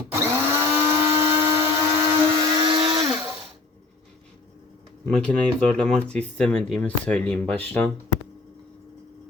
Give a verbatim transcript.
Makineyi zorlamak istemediğimi söyleyeyim baştan.